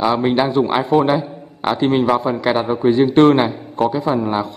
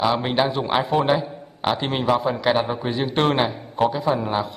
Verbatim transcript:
à, mình đang dùng iPhone đây, à, thì mình vào phần cài đặt và quyền riêng tư này, có cái phần là